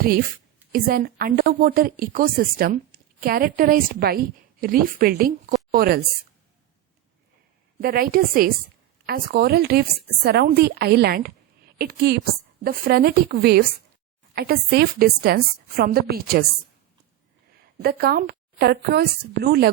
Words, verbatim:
reef is an underwater ecosystem characterized by reef-building corals. The writer says, as coral reefs surround the island, it keeps the frenetic waves at a safe distance from the beaches. The calm turquoise blue